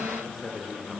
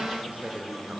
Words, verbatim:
Incredibly